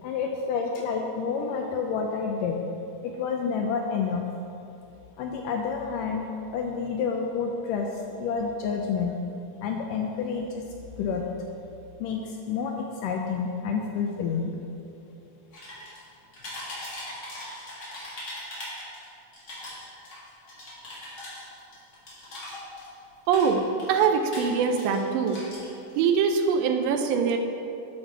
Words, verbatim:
And it felt like no matter what I did, it was never enough. On the other hand, a leader who trusts your judgment and encourages growth makes more exciting and fulfilling. Oh, I have experienced that too. Leaders who invest in their